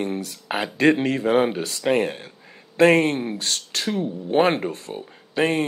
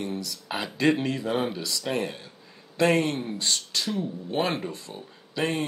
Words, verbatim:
things I didn't even understand, things too wonderful, things